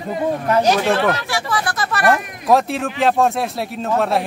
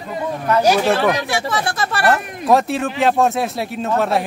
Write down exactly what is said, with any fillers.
कति रुपियाँ पर्छ यसलाई किन्नु पर्दाखेरि?